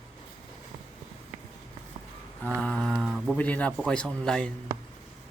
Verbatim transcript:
uh, bumili na po kayo sa online